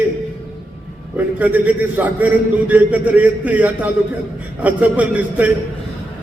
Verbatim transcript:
पण कधी कधी साखर दूध एकत्र येत नाही या तालुक्यात, असं पण दिसतंय.